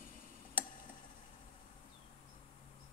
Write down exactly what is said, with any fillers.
(no speech)